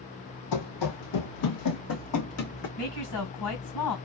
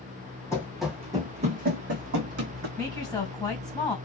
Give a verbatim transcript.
Make yourself quite small.